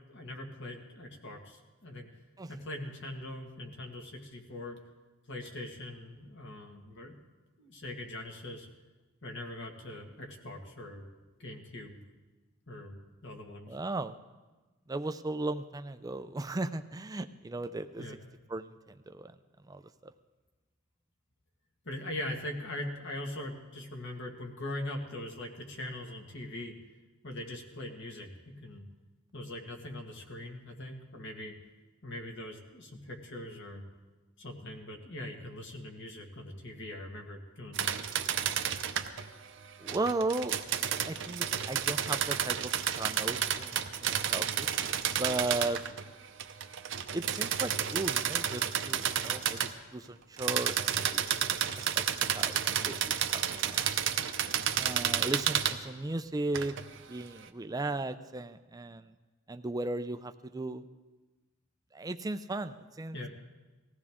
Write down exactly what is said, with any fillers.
I never played Xbox. I think oh. I played Nintendo, Nintendo sixty-four, PlayStation, um, Sega Genesis, but I never got to Xbox or GameCube or the other ones. Wow, that was so long time ago. you know, the, the Yeah. sixty-four Nintendo and, and all the stuff. But uh, yeah, I think I I also just remembered when growing up there was like the channels on T V where they just played music. You can there was like nothing on the screen, I think, or maybe or maybe there was some pictures or something. But yeah, you can listen to music on the T V. I remember doing that. Well, I think it's- I don't have that type of channels in Southeast, but it seems like cool, you know, just to you know maybe do some chores and stuff like that, uh, listen to some music, being relaxed, and, and and do whatever you have to do. It seems fun. It seems Yeah.